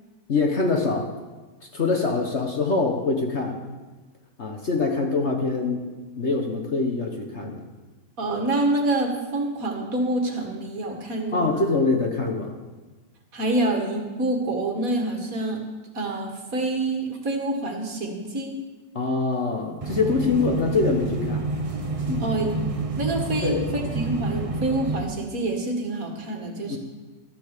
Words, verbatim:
也看的少，除了小小时候会去看，啊，现在看动画片没有什么特意要去看的。哦，那那个《疯狂动物城》你有看过吗？哦，这种类的看过。还有一部国内好像呃《飞飞屋环形记》。哦，这些都听过，但这个没去看。哦，那个飞飞行环飞屋环形记也是挺好看的，就是。